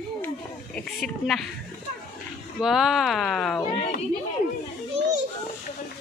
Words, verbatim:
Exit na. Wow!